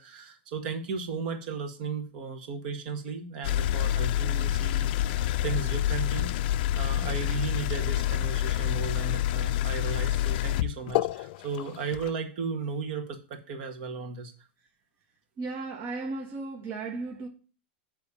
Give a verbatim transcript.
So thank you so much for listening for so patiently and for helping me see things differently. Uh, I really needed this conversation more than uh, I realized. So thank you so much. So I would like to know your perspective as well on this. Yeah, I am also glad you took